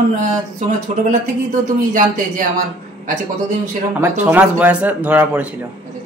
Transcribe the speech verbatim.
তোমার ছোটবেলা থেকেই তো তুমি জানতে যে আমার কাছে কতদিন সেরকম আমার ছয় মাস বয়সে ধরা পড়েছিল।